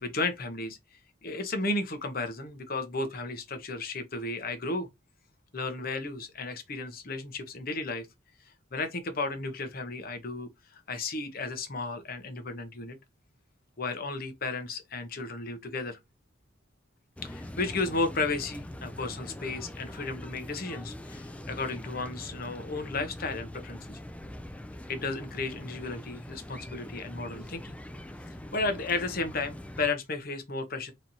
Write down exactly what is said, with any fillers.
with joint families. It's a meaningful comparison because both family structures shape the way I grow, learn values, and experience relationships in daily life. When I think about a nuclear family, I do I see it as a small and independent unit where only parents and children live together, which gives more privacy, uh, personal space, and freedom to make decisions according to one's you know, own lifestyle and preferences. It does encourage individuality, responsibility, and modern thinking. But at the, at the same time, parents may face more pressure